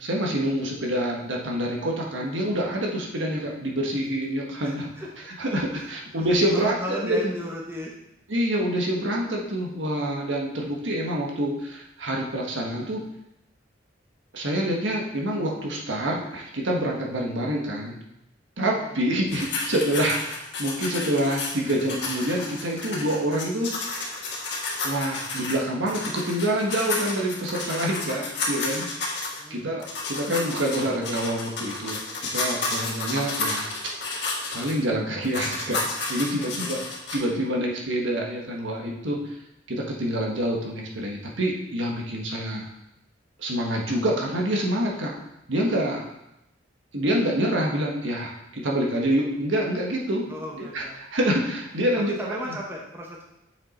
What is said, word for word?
Saya masih nunggu sepeda datang dari kota kan, dia udah ada tuh sepedanya Kak, dibersihin ya kan. Udah siap berangkat ya. Iya, udah siap berangkat tuh. Wah, dan terbukti emang waktu hari pelaksanaan tuh saya lihatnya memang waktu start kita berangkat bareng-bareng kan. Tapi setelah mungkin setelah tiga jam kemudian kita itu dua orang itu wah di belakang banget ketinggalan jauh kan dari peserta lain Kak, ya kan. Kita kita kan bukan olahragawan waktu itu, kita olahraganya ya paling jalan kaki aja. Jadi tiba-tiba tiba-tiba naik sepeda ya kan, wah itu kita ketinggalan jauh tuh naik sepedanya. Tapi yang bikin saya semangat juga karena dia semangat Kak, dia nggak dia nggak nyerah bilang ya kita balik aja yuk, nggak nggak gitu. Oh, dia lanjut sampai mana sampai proses